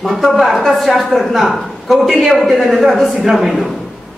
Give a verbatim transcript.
ಮತ್ತೊಬ್ಬ ಅರ್ಥಶಾಸ್ತ್ರಜ್ಞ ಕೌಟಿಲ್ಯ ಹುಟ್ಟಿದನೆಂದ್ರೆ ಅದು ಸಿದ್ದರಾಮಯ್ಯ.